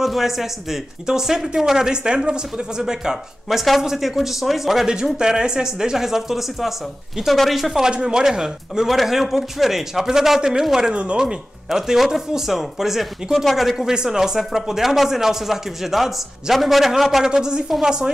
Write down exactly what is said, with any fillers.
do S S D. Então sempre tem um H D externo para você poder fazer o backup. Mas caso você tenha condições, o H D de um tera S S D já resolve toda a situação. Então agora a gente vai falar de memória RAM. A memória RAM é um pouco diferente. Apesar dela ter memória no nome, ela tem outra função. Por exemplo, enquanto o H D convencional serve para poder armazenar os seus arquivos de dados, já a memória RAM apaga todas as informações